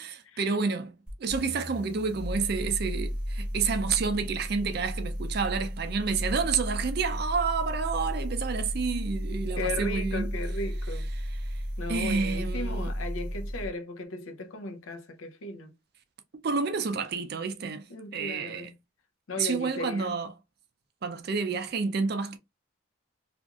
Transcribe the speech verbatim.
Pero bueno, yo quizás como que tuve como ese, ese, esa emoción de que la gente cada vez que me escuchaba hablar español me decía, ¿de dónde sos? ¿De Argentina? ¡Oh, para ahora! Y empezaban así y la qué pasé muy rico, bien. Qué rico. No, buenísimo. Eh, Allá qué chévere, porque te sientes como en casa, qué fino. Por lo menos un ratito, ¿viste? Claro. Eh, No, y yo allí igual sería. cuando, cuando estoy de viaje intento más que